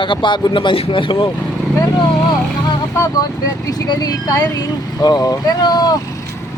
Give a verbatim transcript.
Nakakapagod naman yung ano mo. Pero nakakapagod, physically tiring. Oo. Pero